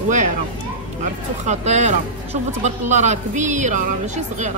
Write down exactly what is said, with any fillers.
واعره، عرفتو خطيره. شوفوا تبارك الله راه كبيره، راه ماشي صغيره.